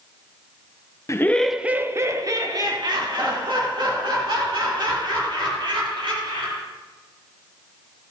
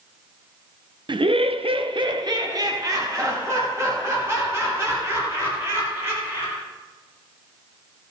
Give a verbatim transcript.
(no speech)